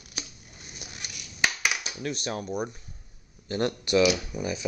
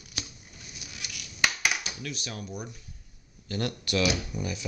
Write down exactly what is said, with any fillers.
a new soundboard in it uh, when I found